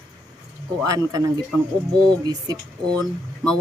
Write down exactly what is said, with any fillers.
kuan kanang gipang ubo, gisipon,